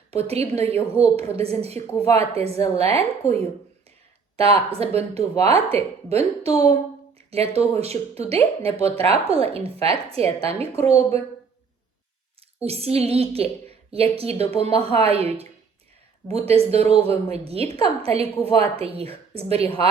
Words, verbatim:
Потрібно його продезінфікувати зеленкою та забинтувати бинтом, для того, щоб туди не потрапила інфекція та мікроби. Усі ліки, які допомагають бути здоровими діткам та лікувати їх, зберігають